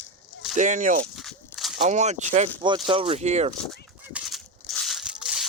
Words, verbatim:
Daniel, I want to check what's over here.